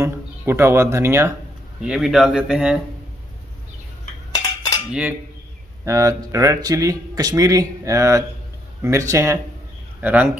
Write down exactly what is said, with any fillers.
कुटा हुआ धनिया ये भी डाल देते हैं। ये रेड चिली कश्मीरी मिर्चें हैं रंग